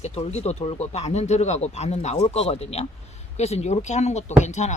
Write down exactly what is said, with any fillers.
돌기도 돌고 반은 들어가고 반은 나올 거거든요. 그래서 이렇게 하는 것도 괜찮아.